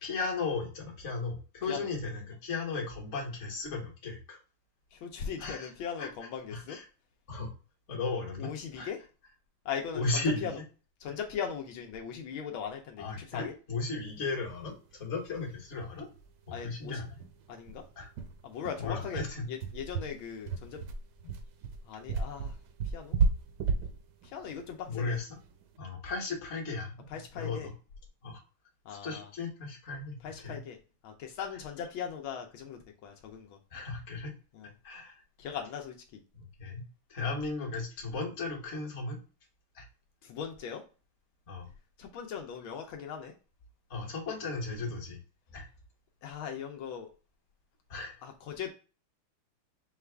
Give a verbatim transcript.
피아노 있잖아, 피아노. 표준이 피아노. 되는 그 피아노의 건반 개수가 몇 개일까? 표준이 되는 피아노의 건반 개수? 어, 너무 어렵나? 오십이 개? 아, 이거는 전자 피아노. 전자 피아노 기준인데 오십이 개보다 많을 텐데. 아, 육십사 개? 오십이 개를 알아? 전자 피아노 개수를 알아? 어, 아니, 오십, 아닌가? 아, 몰라. 정확하게 예, 예전에 그 전자 아니, 아, 피아노? 피아노 이것 좀 빡세네. 모르겠어. 어, 팔십팔 개야. 아, 팔십팔 개. 어. 숫자 쉽지? 팔십팔 개. 팔십팔 개. 아, 그 싼 전자 피아노가 그 정도 될 거야. 적은 거. 아, 그래? 어. 기억 안 나, 솔직히. 오케이. 대한민국에서 두 번째로 큰 섬은? 두 번째요? 어. 첫 번째는 너무 명확하긴 하네. 어, 첫 번째는 제주도지. 아, 이런 거. 아, 거제.